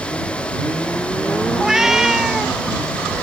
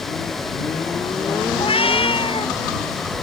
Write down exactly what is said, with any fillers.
(no speech)